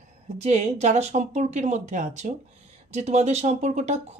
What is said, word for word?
যে যারা সম্পর্কের মধ্যে আছো, যে তোমাদের সম্পর্কটা